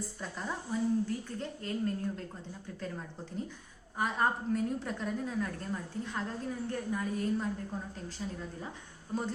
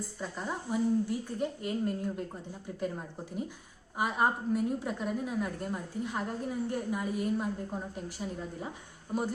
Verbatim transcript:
ಪ್ರಕಾರ ಒಂದು ವೀಕ್ಗೆ ಏನು ಮೆನ್ಯೂ ಬೇಕು ಅದನ್ನು ಪ್ರಿಪೇರ್ ಮಾಡ್ಕೋತೀನಿ. ಆ ಆ ಮೆನ್ಯೂ ಪ್ರಕಾರನೇ ನಾನು ಅಡುಗೆ ಮಾಡ್ತೀನಿ. ಹಾಗಾಗಿ ನನಗೆ ನಾಳೆ ಏನು ಮಾಡಬೇಕು ಅನ್ನೋ ಟೆನ್ಷನ್ ಇರೋದಿಲ್ಲ. ಮೊದಲು